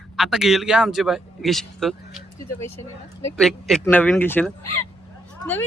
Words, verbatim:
आता घेईल घ्या आमचे बाय घेशील तर एक एक नवीन घेशील